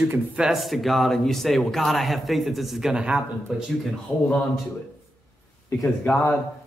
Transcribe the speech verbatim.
You confess to God and you say, well, God, I have faith that this is going to happen, but you can hold on to it because God